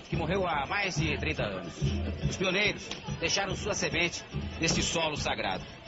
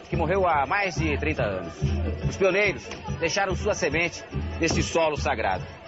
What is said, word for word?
que morreu há mais de trinta anos. Os pioneiros deixaram sua semente nesse solo sagrado.